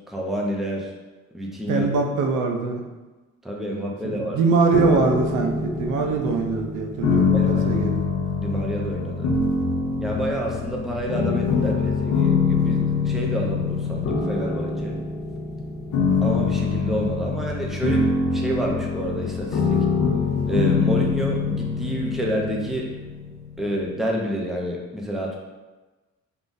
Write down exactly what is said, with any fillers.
Cavani'ler, Vitinha. Mbappe vardı. Tabii Mbappe de vardı. Di Maria vardı sanki. Di Maria da oynadı diye hatırlıyorum. Evet. Di Maria da oynadı. Ya bayağı aslında parayla adam ettiler Trezeguet'i. Bir şey de alalım sandık Fenerbahçe. Ama bir şekilde olmadı. Ama yani şöyle bir şey varmış bu arada istatistik. Ee, Mourinho gittiği ülkelerdeki e, derbileri yani mesela